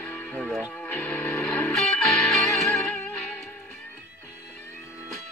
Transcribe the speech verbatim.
There we go.